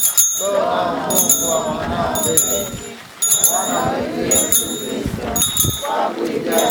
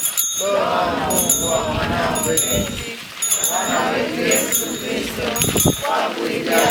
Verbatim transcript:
Baba Mungu wa mwanao pekee, Bwana wetu Yesu Kristo, kwa kuijalia